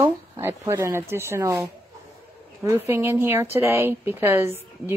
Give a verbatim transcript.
I put an additional roofing in here today because you